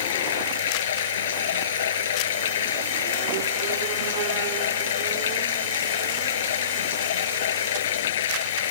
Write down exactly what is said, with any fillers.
(no speech)